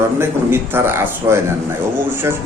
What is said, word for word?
কোনো মিথ্যার আশ্রয় নেন নাই। অপবিশ্বাস